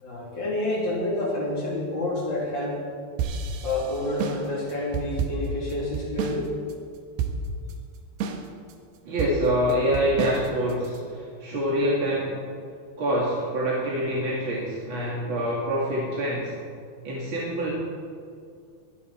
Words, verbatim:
Uh, can A I generate the financial reports that help uh, owners understand these inefficiencies clearly? Yes, uh, A I dashboards show real-time cost, productivity metrics, and uh, profit trends in simple